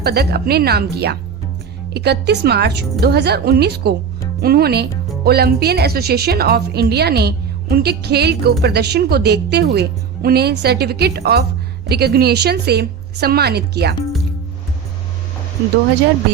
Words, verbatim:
पदक अपने नाम किया। इकतीस मार्च दो हज़ार उन्नीस को उन्होंने ओलंपियन एसोसिएशन ऑफ इंडिया ने उनके खेल को प्रदर्शन को देखते हुए उन्हें सर्टिफिकेट ऑफ रिकॉग्निशन से सम्मानित किया। दो हज़ार बीस